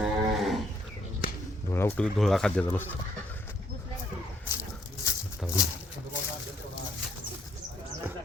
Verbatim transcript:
धुळा उठतो धुळा खाद्याचा नसतो.